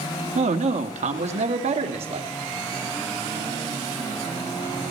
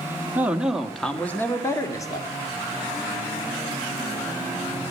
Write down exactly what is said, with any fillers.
No, no, Tom was never better in his life.